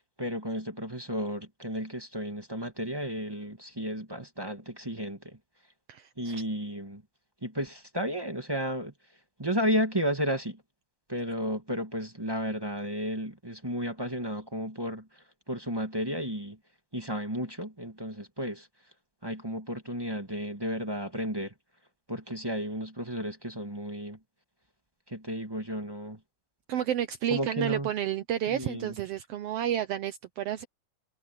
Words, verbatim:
pero con este profesor que en el que estoy en esta materia, él sí es bastante exigente. Y, y pues está bien, o sea, yo sabía que iba a ser así, pero, pero pues la verdad él es muy apasionado como por, por su materia y, y sabe mucho, entonces pues hay como oportunidad de, de verdad aprender, porque si hay unos profesores que son muy, ¿qué te digo yo? No, Como que no como explican, que no le no, ponen el interés, y entonces es como, ay, hagan esto para hacer.